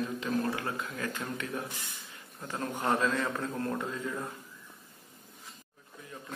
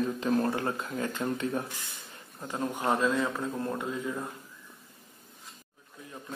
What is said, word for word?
उत्ते model रखांगे H M T का। मैं तुहानूं विखा देने अपने को मॉडल है जिहड़ा अपने